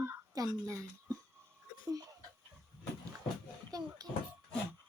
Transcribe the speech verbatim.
กันนะ